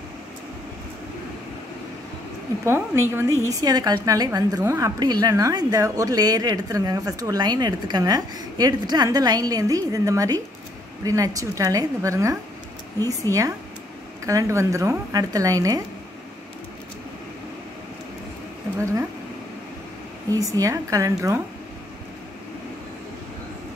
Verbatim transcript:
இப்போ நீங்கள் வந்து ஈஸியாக அதை கழட்டினாலே வந்துடும். அப்படி இல்லைன்னா இந்த ஒரு லேயர் எடுத்துருங்க. ஃபஸ்ட்டு ஒரு லைன் எடுத்துக்கோங்க. எடுத்துகிட்டு அந்த லைன்லேருந்து இது இந்த மாதிரி இப்படி நச்சு விட்டாலே இது பாருங்கள் ஈஸியாக கலண்டு வந்துடும். அடுத்த லைனு இது பாருங்கள் ஈஸியாக கலண்டுரும்.